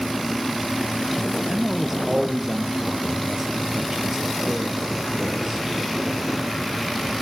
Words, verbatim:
almost always on